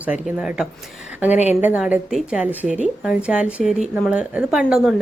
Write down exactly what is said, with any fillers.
സംസാരിക്കുന്നത് കേട്ടോ. അങ്ങനെ എൻ്റെ നാടെത്തി ചാലിശ്ശേരി. ചാലിശ്ശേരി നമ്മൾ ഇത് പണ്ടൊന്നും